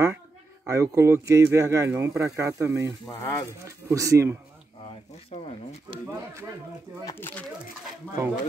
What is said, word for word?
Aí eu coloquei vergalhão pra cá também. Amarrado? Por cima. Ah, então só vai não. Então.